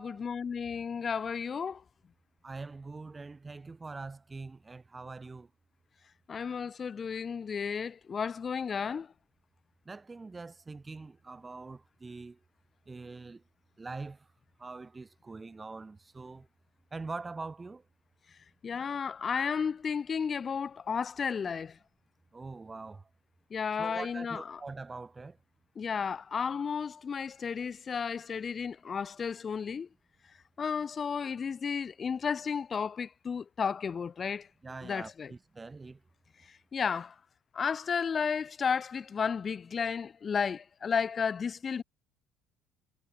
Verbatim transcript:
Good morning. How are you? I am good and thank you for asking. And how are you? I'm also doing great. What's going on? Nothing, just thinking about the uh, life, how it is going on. So, and what about you? Yeah, I am thinking about hostel life. Oh, wow. So, Yeah, what in are your uh, thought about it? yeah, almost my studies uh, I studied in hostels only. Uh, so it is the interesting topic to talk about, right? Yeah, yeah, That's why. please tell it. Yeah, hostel life starts with one big line, like like uh, this will